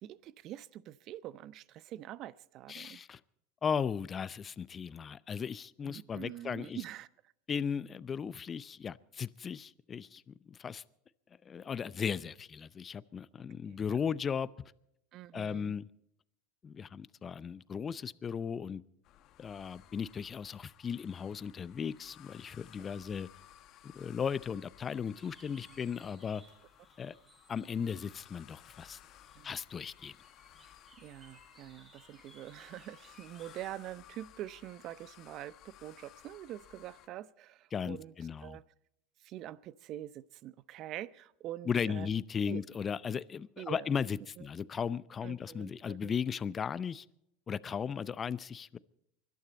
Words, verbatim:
Wie integrierst du Bewegung an stressigen Arbeitstagen? Oh, das ist 'n Thema. Also, ich muss vorweg sagen, Mhm. ich bin, äh, beruflich, ja, sitzig. Ich fast äh, oder sehr, sehr viel. Also, ich habe 'ne einen Okay. Bürojob. Mhm. Ähm, wir haben zwar 'n großes Büro und da bin ich durchaus auch viel im Haus unterwegs, weil ich für diverse, äh, Leute und Abteilungen zuständig bin, aber, äh, am Ende sitzt man doch fast fast durchgehend. Ja, ja, ja, das sind diese modernen, typischen, sage ich mal, Bürojobs, ne, wie du es gesagt hast. Ganz Und, äh, genau. viel am P C sitzen, okay. Oder Und, in äh, wie Meetings oder also, ähm, aber ja, immer sitzen. mhm. Also, kaum kaum, dass man Mhm, sich also, mhm. bewegen schon gar nicht oder kaum. Also, einzig